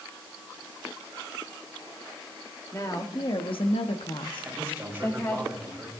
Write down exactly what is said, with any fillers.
Now here was another class that had